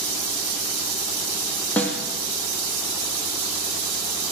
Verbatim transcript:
(no speech)